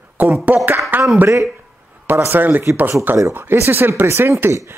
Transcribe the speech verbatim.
con poca hambre para estar en el equipo azucarero. Ese es el presente.